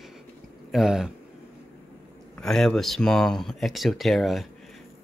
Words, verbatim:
uh, I have a small Exoterra